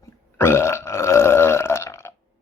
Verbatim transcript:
(no speech)